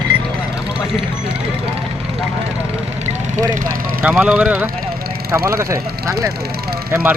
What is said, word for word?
कामाला वगैरे का कामाला कसं आहे चांगलं आहे.